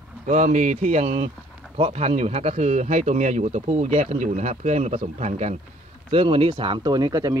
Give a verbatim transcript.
ก็มีที่ยังเพาะพันธุ์อยู่ฮะก็คือให้ตัวเมียอยู่ตัวผู้แยกกันอยู่นะฮะเพื่อให้มันผสมพันธุ์กันซึ่งวันนี้สามตัวนี้ก็จะมี